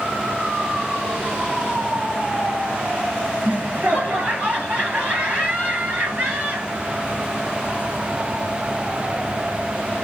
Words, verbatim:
(no speech)